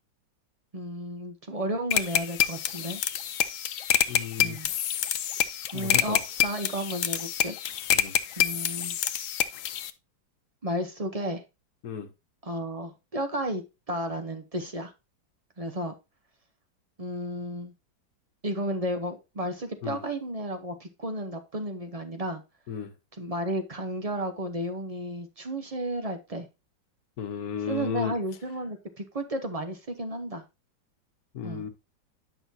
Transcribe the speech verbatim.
음 좀 어려운 걸 내야 될 것 같은데. 음. 음. 음 어 나 이거 한번 내볼게. 음. 음. 말 속에 음. 어 뼈가 있다라는 뜻이야. 그래서 음 이거 근데 뭐 "말 속에 음. 뼈가 있네."라고 막 비꼬는 나쁜 의미가 아니라 음. 좀 말이 간결하고 내용이 충실할 때 쓰는데 아 음. 요즘은 이렇게 비꼴 때도 많이 쓰긴 한다. 음. 음.